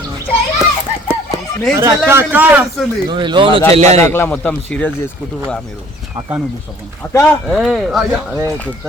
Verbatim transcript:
మొత్తం సీరియస్ చేసుకుంటారు మీరు. అక్క నువ్వు అక్క